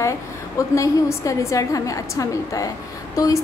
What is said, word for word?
है उतना ही उसका रिज़ल्ट हमें अच्छा मिलता है। तो इस